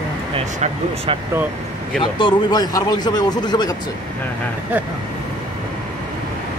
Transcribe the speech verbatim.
হ্যাঁ শাক শাকটা গেল তো রুমি ভাই হার্বাল হিসেবে ওষুধ হিসেবে খাচ্ছে। হ্যাঁ হ্যাঁ